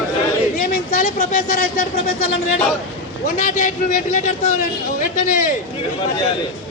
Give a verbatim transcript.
నియమించాలి professor assistant ప్రొఫెసర్లను ready one not eight వెంటిలేటర్తో వెంటనే